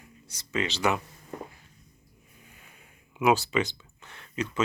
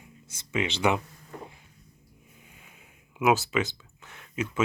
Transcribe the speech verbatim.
Спиш, да? Ну, спи, спи. Відпочинь.